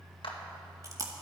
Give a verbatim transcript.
(no speech)